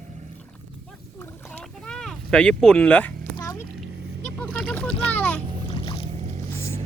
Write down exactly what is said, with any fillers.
ญี่ปุ่นแปลก็ได้แปลญี่ปุ่นเหรอญี่ปุ่นเขาจะพูดว่าอะไร